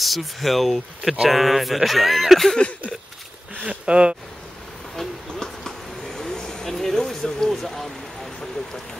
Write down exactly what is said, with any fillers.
of hell vagina. Or a vagina. uh, and, and he'd always suppose that I'm, I'm